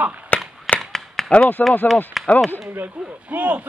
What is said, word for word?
Avance, avance, avance, avance. Cours.